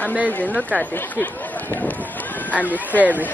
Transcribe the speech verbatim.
Amazing, look at the ship and the ferry.